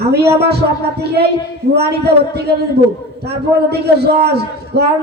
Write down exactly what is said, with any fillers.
আমি আমার সব নাতিকেই নুয়ানিতে ভর্তি করে দেবো। তারপর ওদিকে জজ